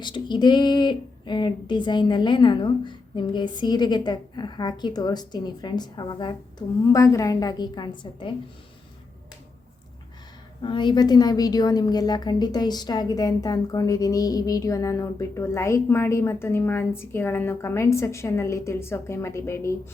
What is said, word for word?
Next ಇದೇ ಡಿಸೈನಲ್ಲೇ ನಾನು ನಿಮಗೆ ಸೀರೆಗೆ ತ ಹಾಕಿ ತೋರಿಸ್ತೀನಿ ಫ್ರೆಂಡ್ಸ್. ಆವಾಗ ತುಂಬ ಗ್ರ್ಯಾಂಡಾಗಿ ಕಾಣಿಸುತ್ತೆ. ಇವತ್ತಿನ ವಿಡಿಯೋ ನಿಮಗೆಲ್ಲ ಖಂಡಿತ ಇಷ್ಟ ಆಗಿದೆ ಅಂತ ಅಂದ್ಕೊಂಡಿದ್ದೀನಿ. ಈ ವಿಡಿಯೋನ ನೋಡಿಬಿಟ್ಟು ಲೈಕ್ ಮಾಡಿ ಮತ್ತು ನಿಮ್ಮ ಅನಿಸಿಕೆಗಳನ್ನು ಕಮೆಂಟ್ ಸೆಕ್ಷನ್ನಲ್ಲಿ ತಿಳಿಸೋಕ್ಕೆ ಮರಿಬೇಡಿ.